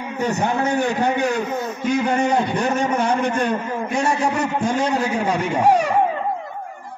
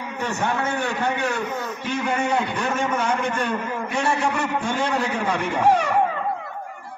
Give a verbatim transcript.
ਤੇ ਸਾਹਮਣੇ ਦੇਖਾਂਗੇ ਕੀ ਬਣੇਗਾ ਖੇਡ ਦੇ ਮੈਦਾਨ ਵਿੱਚ, ਕਿਹੜਾ ਗੱਭਰੂ ਬੱਲੇ ਬੱਲੇ ਕਰਵਾਵੇਗਾ।